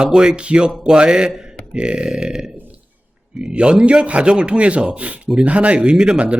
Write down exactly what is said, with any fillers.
과거의 기억과의 예, 연결 과정을 통해서 우리는 하나의 의미를 만들어